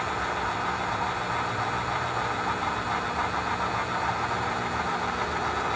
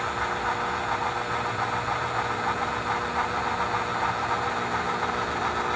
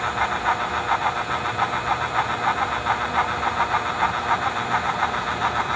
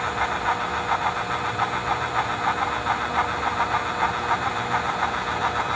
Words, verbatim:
(no speech)